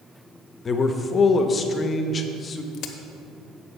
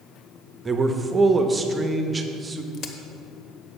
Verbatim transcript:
They were full of strange